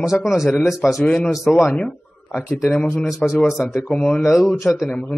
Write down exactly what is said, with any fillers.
Vamos a conocer el espacio de nuestro baño. Aquí tenemos un espacio bastante cómodo en la ducha, tenemos un